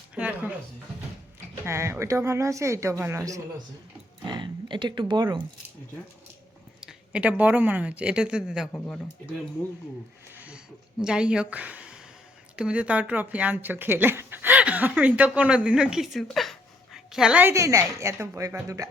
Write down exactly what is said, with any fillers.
রাখো। হ্যাঁ ওইটাও ভালো আছে, এইটাও ভালো আছে। হ্যাঁ এটা একটু বড়, এটা বড় মনে হচ্ছে, এটাতে দেখো বড়। যাই হোক, তুমি তো তাও ট্রফি আনছো খেলে, আমি তো কোনোদিনও কিছু খেলাই দিই নাই, এত ভয় পা দুটা।